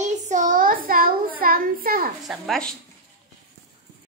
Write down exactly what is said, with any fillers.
सो सौ सम सह। शाबाश।